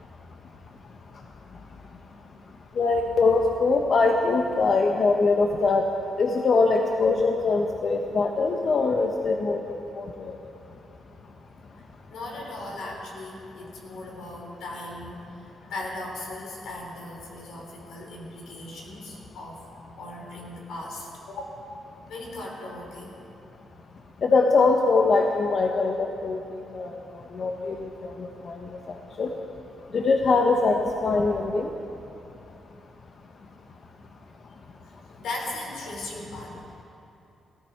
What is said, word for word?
Like horoscope, I think I have heard of that. Is it all explosions and space battles, or is there more, more to it? Not at all, actually. It's more about time paradoxes and the philosophical implications of altering the past. Very thought provoking. Yeah, that sounds more like my kind of movie, uh, not really kind of mindless action. Did it have a satisfying ending? That's the interesting part.